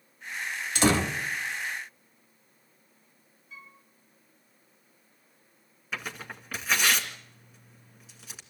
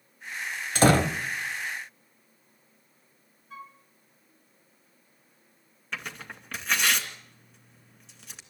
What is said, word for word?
(no speech)